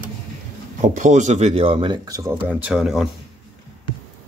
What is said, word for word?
I'll pause the video a minute because I've got to go and turn it on.